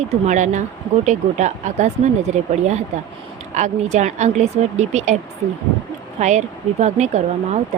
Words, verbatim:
ધુમાડાના ગોટે ગોટા આકાશમાં નજરે પડ્યા હતા. આગની જાણ અંકલેશ્વર ડીપીએફસી ફાયર વિભાગને કરવામાં આવતા